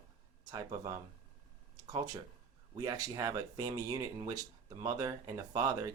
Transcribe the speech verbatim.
type of um, culture. We actually have a family unit in which the mother and the father